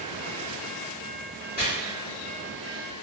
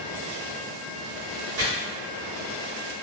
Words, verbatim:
(no speech)